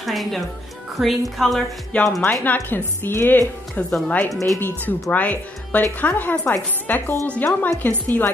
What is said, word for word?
kind of cream color. Y'all might not can see it because the light may be too bright, but it kind of has like speckles. Y'all might can see like